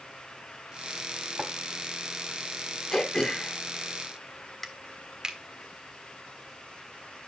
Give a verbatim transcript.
(no speech)